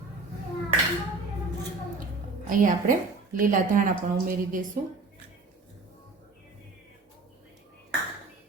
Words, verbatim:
અહીંયા આપણે લીલા ધાણા પણ ઉમેરી દઈશું.